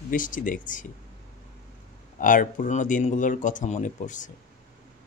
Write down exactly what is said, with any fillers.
বৃষ্টি দেখছি আর পুরনো দিনগুলোর কথা মনে পড়ছে।